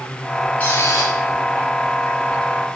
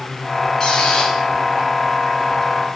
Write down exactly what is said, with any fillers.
(no speech)